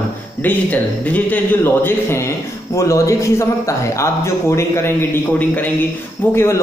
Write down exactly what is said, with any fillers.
Digital digital जो logic हैं वो लॉजिक ही समझता है। आप जो कोडिंग करेंगे, डिकोडिंग करेंगे, वो केवल